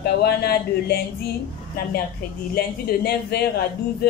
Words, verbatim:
Kawana de lundi à mercredi. Lundi de neuf heures à douze heures.